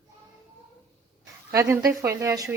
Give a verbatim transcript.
Ga din tay foi le shui